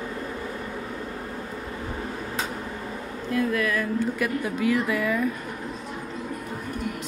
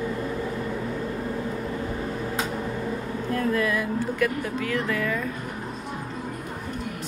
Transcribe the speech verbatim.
And then look at the view there.